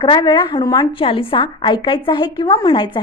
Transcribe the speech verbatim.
अकरा वेळा हनुमान चालिसा ऐकायचा आहे किंवा म्हणायचा आहे.